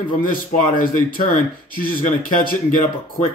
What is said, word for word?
from this spot as they turn, she's just going to catch it and get up a quick